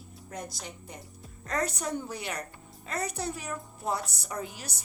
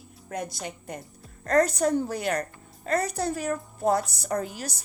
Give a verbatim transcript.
rejected. Earthenware. Earthenware pots are used